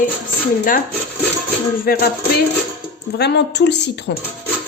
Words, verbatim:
Bismillah. Donc je vais râper vraiment tout le citron.